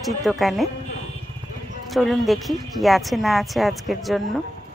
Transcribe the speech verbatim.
মিষ্টির দোকানে। চলুন দেখি কি আছে না আছে আজকের জন্য।